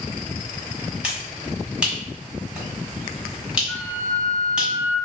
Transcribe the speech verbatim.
(no speech)